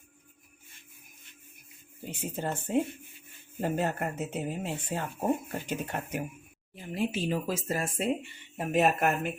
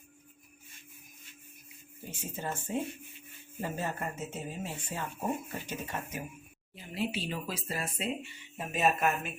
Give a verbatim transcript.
तो इसी तरह से लंबे आकार देते हुए मैं इसे आपको करके दिखाती हूँ। हमने तीनों को इस तरह से लंबे आकार में